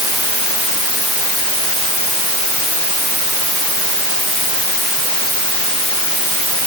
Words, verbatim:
(no speech)